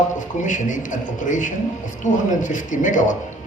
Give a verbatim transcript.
of commissioning an operation of two hundred fifty megawatt